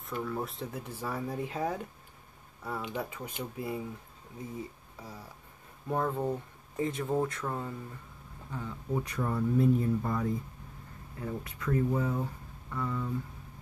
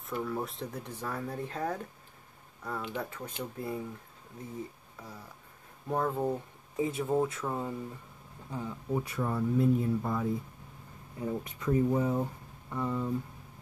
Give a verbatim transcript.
for most of the design that he had. Um, that torso being the uh, Marvel Age of Ultron uh, Ultron minion body, and it works pretty well. Um,